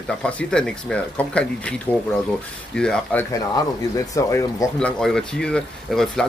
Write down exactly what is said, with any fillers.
Da passiert dann nichts mehr, kommt kein Nitrit hoch oder so. Ihr habt alle keine Ahnung, ihr setzt da eure, wochenlang eure Tiere, eure Pflanzen